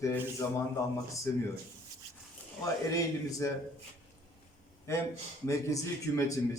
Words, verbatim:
değerli zamanını almak istemiyorum. Ama Ereğli'mize hem merkezi hükümetimiz